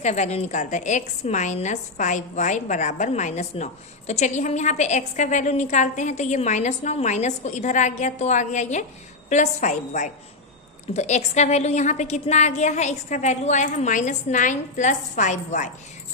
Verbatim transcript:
का वैल्यू निकालते हैं, x माइनस फाइव वाई बराबर माइनस नौ। तो चलिए हम यहाँ पे x का वैल्यू निकालते हैं। तो ये माइनस नौ माइनस को इधर आ गया तो आ गया ये प्लस फाइव वाई। तो x का वैल्यू यहाँ पे कितना आ गया है, x का वैल्यू आया है minus nine plus five Y.